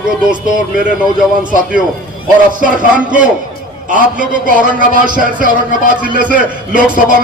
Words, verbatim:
दोस्तों और मेरे नौजवान साथियों और अफसर खान को, आप लोगों को औरंगाबाद शहर से, औरंगाबाद जिले से लोकसभा